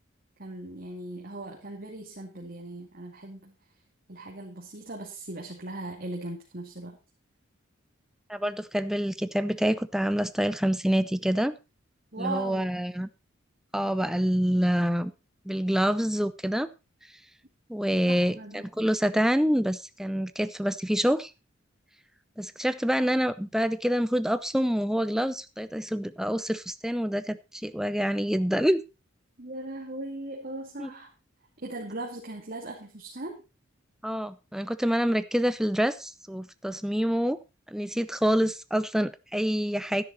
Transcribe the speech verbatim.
كان يعني هو كان very simple، يعني انا بحب الحاجة البسيطة بس يبقى شكلها elegant في نفس الوقت. انا برضو في كاتب الكتاب بتاعي كنت عاملة ستايل خمسيناتي كده، اللي واو. هو اه بقى ال بالجلافز وكده، تحفة وكان ده. كله ستان بس كان الكتف بس فيه شغل. بس اكتشفت بقى ان انا بعد كده المفروض ابصم وهو جلافز، فاضطريت أقص- اقص الفستان، وده كان شيء واجعني جدا. يا لهوي اه صح. ايه ده، الجلافز كانت لازقة في الفستان؟ اه انا كنت ما انا مركزة في الدرس وفي تصميمه، نسيت خالص اصلا اي حاجة